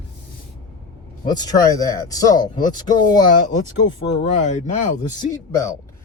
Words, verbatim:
let's try that. So let's go, uh, let's go for a ride. Now, the seat belt.